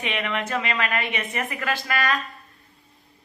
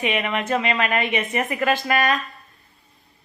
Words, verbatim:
છે અને જો મહેમાન આવી ગયા. જય શ્રી કૃષ્ણ.